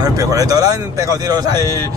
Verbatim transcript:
Peor de todo, le han pegado tiros al,